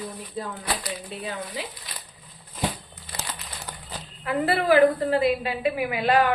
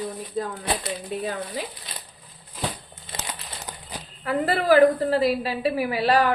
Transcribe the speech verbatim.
యూనిక్గా ఉన్నాయి, ట్రెండీగా ఉన్నాయి. అందరూ అడుగుతున్నది ఏంటంటే మేము ఎలా